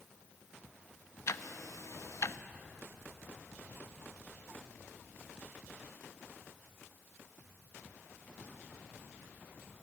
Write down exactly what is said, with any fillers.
(no speech)